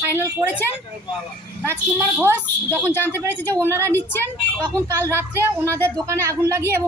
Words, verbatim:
Final করেছেন। রাজকুমার ঘোষ যখন জানতে পেরেছে যে ওনারা নিচ্ছেন, তখন কাল রাত্রে ওনাদের দোকানে আগুন লাগিয়ে এবং